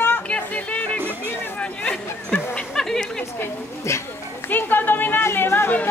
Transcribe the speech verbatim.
Que acelere, que tiene mañana. Cinco abdominales, vamos.